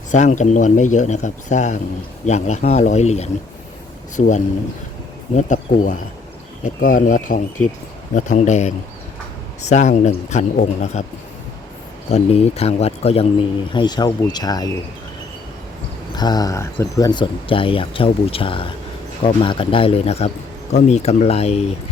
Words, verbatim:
สร้างจำนวนไม่เยอะนะครับสร้างอย่างละห้าร้อยเหรียญส่วนเนื้อตะกั่วแล้วก็เนื้อทองทิพย์เนื้อทองแดงสร้าง หนึ่งพัน องค์นะครับตอนนี้ทางวัดก็ยังมีให้เช่าบูชาอยู่ถ้าเพื่อนๆสนใจอยากเช่าบูชาก็มากันได้เลยนะครับก็มีกำไร